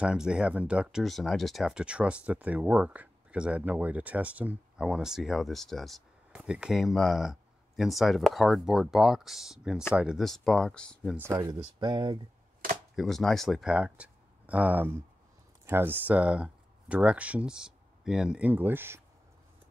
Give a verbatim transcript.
Sometimes they have inductors and I just have to trust that they work because I had no way to test them. I want to see how this does. It came uh, inside of a cardboard box, inside of this box, inside of this bag. It was nicely packed. Um, has uh, directions in English.